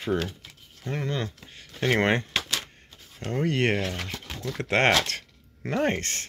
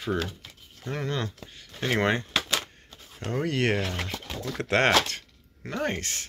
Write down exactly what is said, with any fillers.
for, I don't know. Anyway. Oh yeah, look at that. Nice.